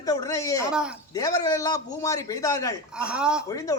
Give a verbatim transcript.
உடனே தேவர்கள் எல்லாம் பூமாரி பெய்தார்கள். பொழிந்த